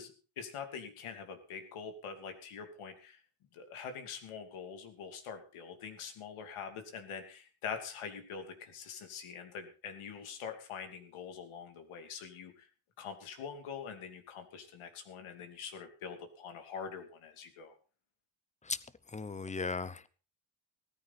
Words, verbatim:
It's not that you can't have a big goal, but like to your point, the, having small goals will start building smaller habits, and then that's how you build the consistency, and the and you will start finding goals along the way. So you accomplish one goal, and then you accomplish the next one, and then you sort of build upon a harder one as you go. Oh, yeah.